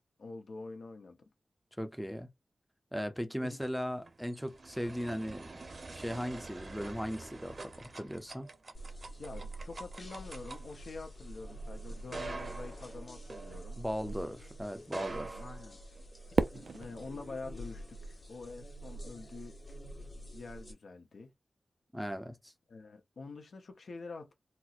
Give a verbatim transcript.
olduğu oyunu oynadım. Çok iyi. Ee, peki mesela en çok sevdiğin hani şey hangisiydi? Bölüm hangisiydi o- hatırlıyorsan? Ya çok hatırlamıyorum. O şeyi hatırlıyorum sadece. O dördüncü zayıf adamı hatırlıyorum. Baldur. Evet, Baldur. Aynen. Ee, onunla bayağı dövüştük. O en son öldüğü yer güzeldi. Evet. Ee, onun dışında çok şeyleri hat